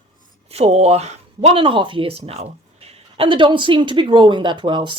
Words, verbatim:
for one and a half years now, and they don't seem to be growing that well.